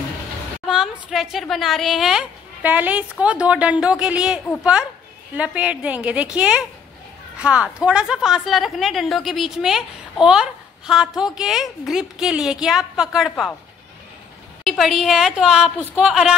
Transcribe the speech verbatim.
अब हम स्ट्रेचर बना रहे हैं। पहले इसको दो डंडों के लिए ऊपर लपेट देंगे। देखिए, हाँ, थोड़ा सा फासला रखना है डंडों के बीच में और हाथों के ग्रिप के लिए कि आप पकड़ पाओ। पड़ी है तो आप उसको आराम